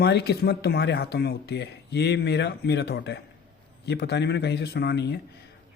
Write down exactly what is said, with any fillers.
तुम्हारी किस्मत तुम्हारे हाथों में होती है। ये मेरा मेरा थॉट है, ये पता नहीं मैंने कहीं से सुना नहीं है।